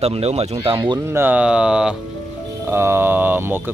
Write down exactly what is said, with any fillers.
Tâm nếu mà chúng ta muốn uh, uh, một cái